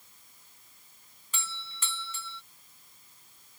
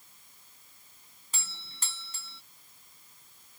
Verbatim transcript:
(no speech)